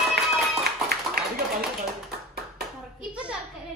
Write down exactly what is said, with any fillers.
ഇപ്പൊ